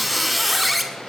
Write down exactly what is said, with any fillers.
(no speech)